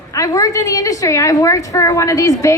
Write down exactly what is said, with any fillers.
I've worked in the industry. I've worked for one of these big